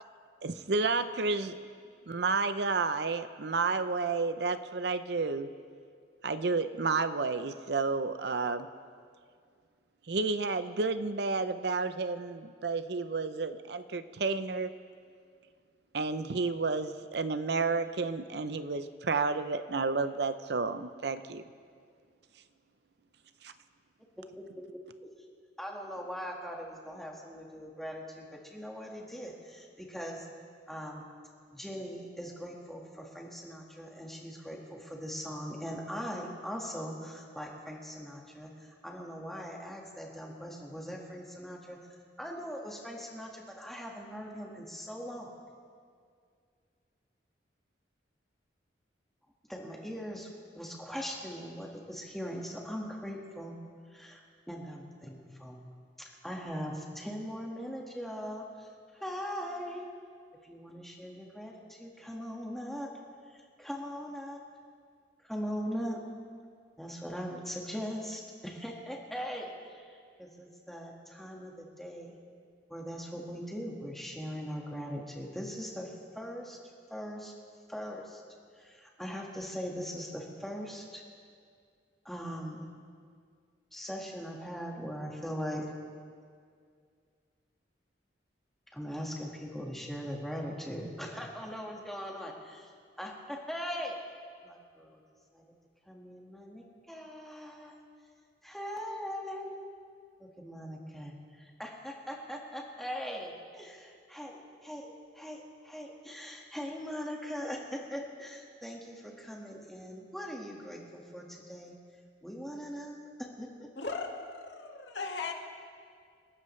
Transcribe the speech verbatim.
Sinatra's my guy, my way. That's what I do. I do it my way. So uh, he had good and bad about him, but he was an entertainer, and he was an American, and he was proud of it, and I love that song. Thank you. I don't know why I thought it was going to have something to do with gratitude, but you know what, it did, because um, Jenny is grateful for Frank Sinatra, and she's grateful for this song, and I also like Frank Sinatra. I don't know why I asked that dumb question. Was that Frank Sinatra? I know it was Frank Sinatra, but I haven't heard him in so long that my ears was questioning what it was hearing, so I'm grateful and I'm thankful. I have ten more minutes, y'all. Hi. If you want to share your gratitude, come on up. Come on up. Come on up. That's what I would suggest. Because it's that time of the day where that's what we do. We're sharing our gratitude. This is the first, first, first. I have to say this is the first um, session I've had where I feel like I'm asking people to share their gratitude. I don't know what's going on. Hey! My girl decided to come in, Monica. Hey! Look at Monica. Hey! Hey, hey, hey, hey. Hey, Monica. Thank you for coming in. What are you grateful for today? We want to know.